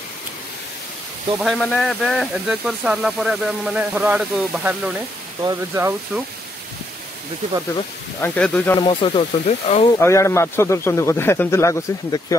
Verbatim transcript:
तो भाई मैंने एंजॉय कर सारा पर मैंने घर आड़ को बाहर लुणी तो जाऊँ देखी पार्थे आंके दुई जन मो सहित अच्छा आड़ माछ धरते बोधे सेमती लगुच देखिए